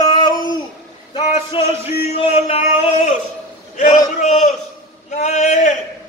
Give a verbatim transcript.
λαού θα σώζει ο λαός. Εμπρός, λαέ!